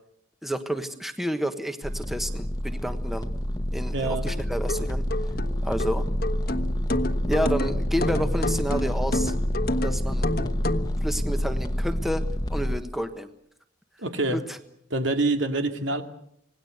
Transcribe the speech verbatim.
ist auch, glaube ich, schwieriger auf die Echtheit zu testen für die Banken dann. In, ja. Auf die Schnelle, weißt du, ich meine. Also, ja, dann gehen wir einfach von dem Szenario aus, dass man flüssige Metalle nehmen könnte und wir würden Gold nehmen. Okay, Gut. dann wäre die, dann wär die Final